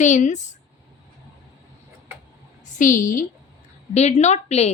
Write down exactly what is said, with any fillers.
since she did not play